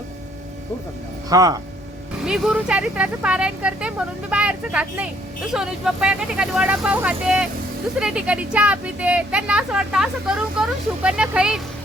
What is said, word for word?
हा मी गुरुचरित्राचं पारायण करते म्हणून मी बाहेरचं खात नाही. तर सोनूज बाप्पा एका ठिकाणी वडापाव खाते, दुसऱ्या ठिकाणी चहा पिते. त्यांना असं वाटतं असं करून करून सुकन्या खाईल